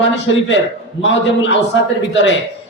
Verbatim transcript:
কোরআন শরীফের মুআজামুল আওসাতের ভিতরে